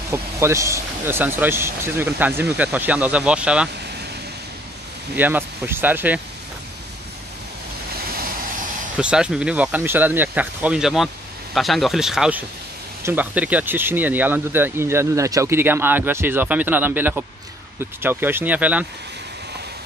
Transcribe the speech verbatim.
خب خودش سنسورایش چیز میکنه، تنظیم میکنه تا چی اندازه واش شوه. یه هم از پشت سرشه، پشت سرش میبینیم واقعا میشه یک تخت خواب اینجا مان قشنگ داخلش خوش شد، چون به خاطر که چیز نیه دیگه. الان دو تا اینجا دو تا چوکی دیگه هم اگه اضافه میتونه آدم بله. خب چوکیاش نیه فعلا.